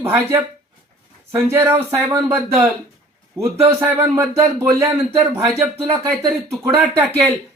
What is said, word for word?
भाजप संजय राऊत साहेबांबद्दल उद्धव साहेबांबद्दल बोलल्यानंतर भाजप तुला काहीतरी तुकडा टाकेल